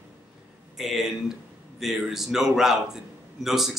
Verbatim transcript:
and there is no route, that, no success